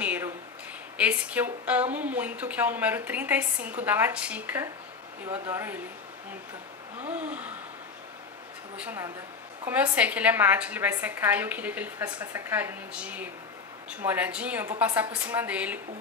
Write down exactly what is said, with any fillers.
Primeiro, esse que eu amo muito, que é o número trinta e cinco da Latica. Eu adoro ele, muito. Tô apaixonada. Como eu sei que ele é mate, ele vai secar, e eu queria que ele ficasse com essa carinha de, de molhadinho, eu vou passar por cima dele o